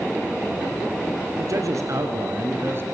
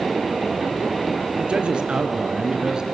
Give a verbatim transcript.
Judges outline does